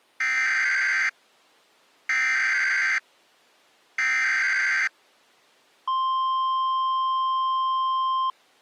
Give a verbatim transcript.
(no speech)